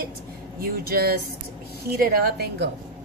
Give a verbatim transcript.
You just heat it up and go.